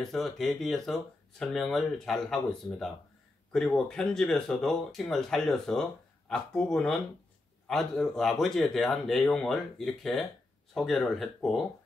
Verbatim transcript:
그래서 대비해서 설명을 잘 하고 있습니다. 그리고 편집에서도 특징을 살려서 앞부분은 아들, 아버지에 대한 내용을 이렇게 소개를 했고,